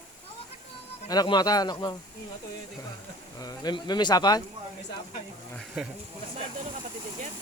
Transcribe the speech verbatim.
Anak mo ata, anak mo. Uh, may, may may sapay? May sapay. May sapay. Kapatid niya?